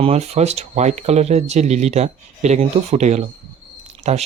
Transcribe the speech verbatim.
আমার first white কালারের যে লিলিটা এটা কিন্তু ফুটে গেল। তার